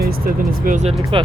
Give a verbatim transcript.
İstediğiniz bir özellik var.